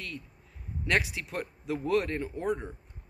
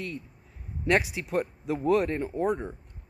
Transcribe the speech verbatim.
Next, he put the wood in order.